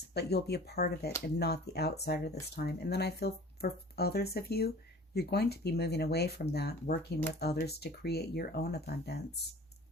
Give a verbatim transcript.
but you'll be a part of it and not the outsider this time. And then I feel for others of you, you're going to be moving away from that, working with others to create your own abundance.